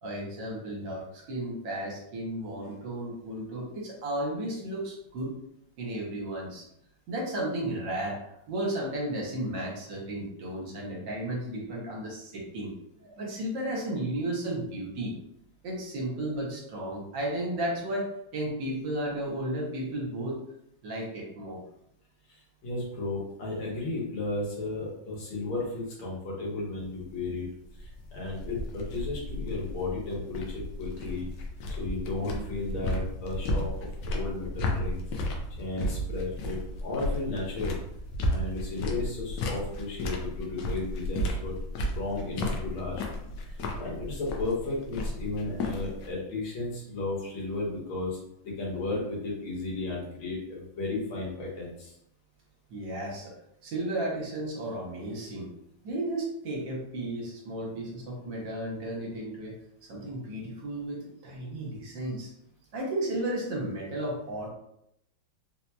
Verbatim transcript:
uh, example dark skin, fair skin, warm tone, cool tone. It's always looks good in everyone's. That's something rare. Gold sometimes doesn't match certain tones, and the diamonds depend on the setting. But silver has an universal beauty. It's simple but strong. I think that's why young people and uh, older people both like it more. Yes, bro, I agree. Plus, uh, uh, silver feels comfortable when you wear it, and it adjusts to your body temperature quickly, so you don't feel that uh, shock of cold metal rings, chains, bracelet, all feel natural. And silver is so soft to shape to detail designs, but strong enough to last. And it's a perfect mix. Even uh, artisans love silver because they can work with it easily and create a very fine patterns. Yes, silver artisans are amazing. They just take a piece, small pieces of metal, and turn it into a, something beautiful with tiny designs. I think silver is the metal of art.